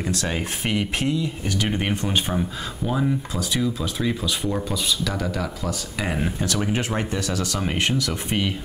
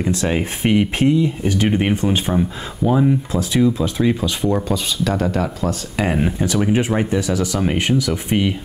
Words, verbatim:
We can say phi p is due to the influence from one plus two plus three plus four plus dot dot dot plus n. And so we can just write this as a summation. So phi